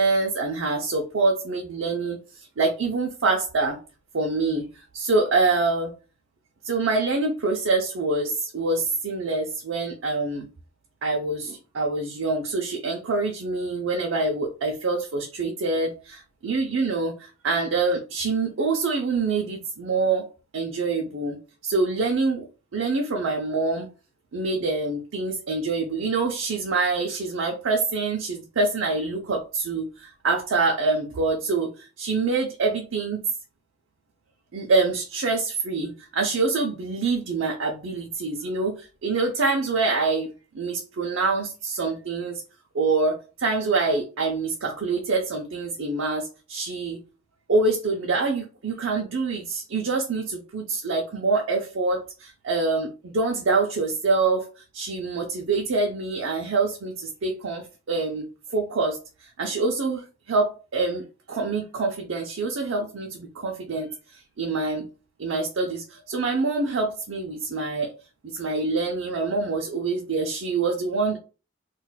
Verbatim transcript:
and her support made learning like even faster for me. So uh so my learning process was was seamless when um I was I was young. So she encouraged me whenever I, w- I felt frustrated, you you know, and um, she also even made it more enjoyable. So learning learning from my mom made um, things enjoyable. You know, she's my she's my person. She's the person I look up to after um God. So she made everything um stress free, and she also believed in my abilities. You know, you know times where I mispronounced some things, or times where i, I miscalculated some things in maths. She always told me that, ah, you, you can do it, you just need to put like more effort, um don't doubt yourself. She motivated me and helped me to stay conf- um, focused, and she also helped um com- me confidence. She also helped me to be confident in my in my studies. So my mom helped me with my with my learning. My mom was always there. She was the one